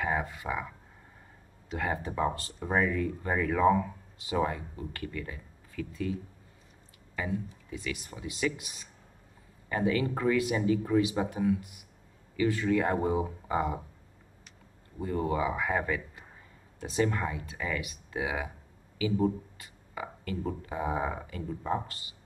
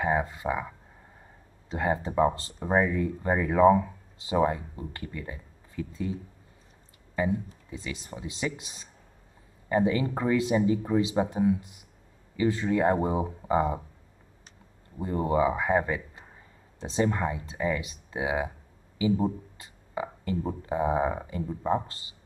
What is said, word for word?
have uh, to have the box very very long, so I will keep it at fifty, and this is forty-six. And the increase and decrease buttons, usually I will uh, will uh, have it the same height as the input uh, input uh, input box.